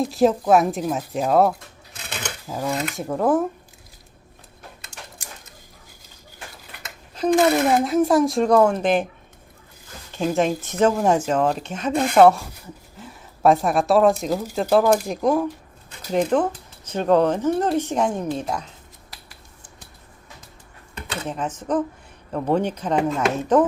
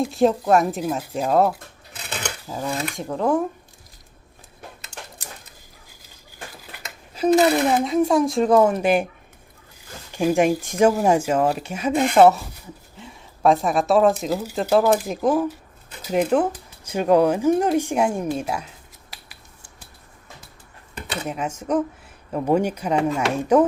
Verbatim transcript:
귀엽고 앙증맞죠. 자, 이런 식으로 한가리는 항상 즐거운데 굉장히 지저분하죠. 이렇게 하면서 마사가 떨어지고 흙도 떨어지고 그래도 즐거운 흙놀이 시간입니다. 그래가지고 요 모니카라는 아이도